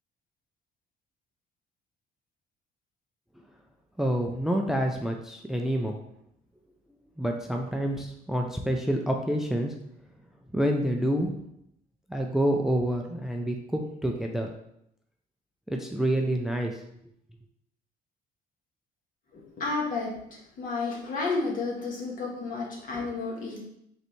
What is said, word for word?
Oh, not as much anymore, but sometimes on special occasions, when they do, I go over and we cook together. It's really nice. I bet my grandmother doesn't cook much anymore either.